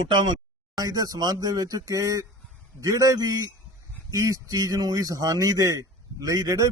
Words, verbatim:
ਵੋਟਾਂ ਮੰਗੀਆਂ ਇਹਦੇ ਸੰਬੰਧ ਦੇ ਵਿੱਚ ਕਿ ਜਿਹੜੇ ਵੀ ਇਸ ਚੀਜ਼ ਨੂੰ ਇਸ ਹਾਨੀ ਦੇ ਲਈ ਜਿਹੜੇ